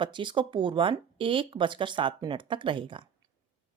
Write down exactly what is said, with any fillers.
पच्चीस को पूर्वाह्न एक बजकर सात मिनट तक रहेगा।